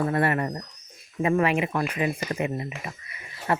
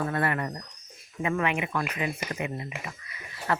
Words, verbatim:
തോന്നുന്നതാണ്. എൻ്റെ അമ്മ ഭയങ്കര കോൺഫിഡൻസ് ഒക്കെ തരുന്നുണ്ട് കേട്ടോ.